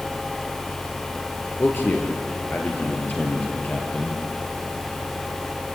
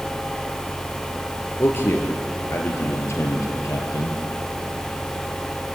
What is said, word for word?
Okay, I become a determined captain.